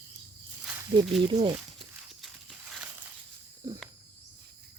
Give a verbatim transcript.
เบบีด้วย